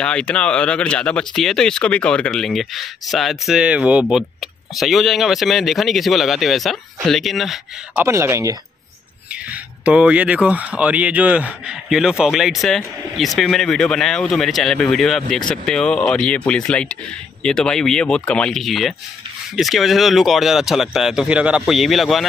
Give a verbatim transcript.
हाँ इतना, और अगर ज़्यादा बचती है तो इसको भी कवर कर लेंगे, शायद से वो बहुत सही हो जाएगा। वैसे मैंने देखा नहीं किसी को लगाते हुए ऐसा, लेकिन अपन लगाएंगे। तो ये देखो, और ये जो येलो फॉग लाइट्स है इस पे भी मैंने वीडियो बनाया हूँ, तो मेरे चैनल पे वीडियो है, आप देख सकते हो। और ये पुलिस लाइट, ये तो भाई ये बहुत कमाल की चीज़ है, इसकी वजह से तो लुक और ज़्यादा अच्छा लगता है। तो फिर अगर आपको ये भी लगवाना